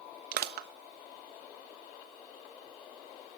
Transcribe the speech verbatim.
(no speech)